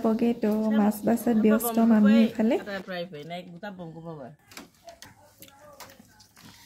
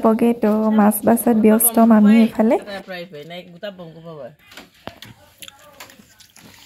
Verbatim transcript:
পগে তো মাছ বাছত ব্যস্ত মামি এফালে